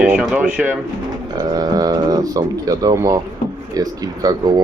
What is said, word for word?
pięćdziesiąt osiem, e, są wiadomo, jest kilka gołąbków.